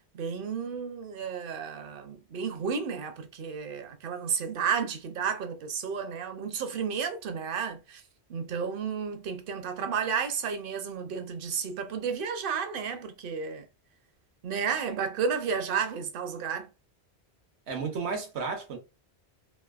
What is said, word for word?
Bem, eh, bem ruim, né, porque aquela ansiedade que dá quando a pessoa, né, muito sofrimento, né, então tem que tentar trabalhar isso aí mesmo dentro de si para poder viajar, né, porque, né, é bacana viajar, visitar os lugares. É muito mais prático,